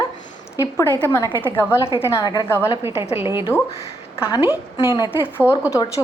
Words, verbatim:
ఇప్పుడైతే మనకైతే గవ్వలకైతే నా దగ్గర గవ్వల పీట అయితే లేదు, కానీ నేనైతే ఫోర్క్ తోటి